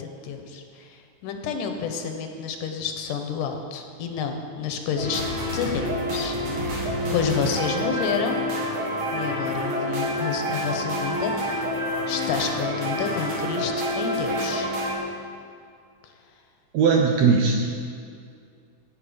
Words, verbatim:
de Deus. Mantenha o pensamento nas coisas que são do alto e não nas coisas terrenas, pois vocês morreram e agora a vossa vida está escondida com Cristo em Deus. Quando Cristo